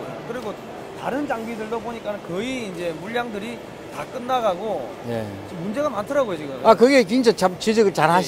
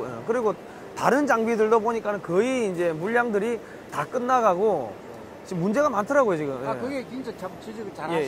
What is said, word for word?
그리고 다른 장비들도 보니까 거의 이제 물량들이 다 끝나가고 네. 지금 문제가 많더라고요 지금. 아 그게 진짜 참 지적을 잘 하시.